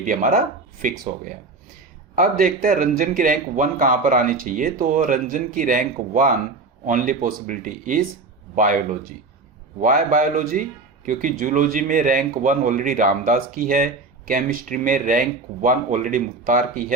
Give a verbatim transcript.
भी हमारा फिक्स हो गया। अब देखते हैं रंजन की रैंक वन कहाँ पर आनी चाहिए। तो रंजन की rank one only possibility is biology. Y biology? क्योंकि जूलॉजी में रैंक वन ऑलरेडी रामदास की है, केमिस्ट्री में रैंक वन ऑलरेडी मुख्तार की है,